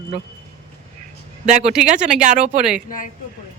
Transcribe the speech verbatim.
দেখো ঠিক আছে নাকি আরো উপরে? না, একটু উপরে।